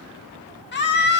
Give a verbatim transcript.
(no speech)